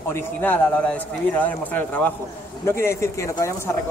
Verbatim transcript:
original a la hora de escribir, a la hora de mostrar el trabajo. No quiere decir que lo que vayamos a recordar